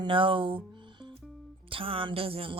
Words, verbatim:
know Tom doesn't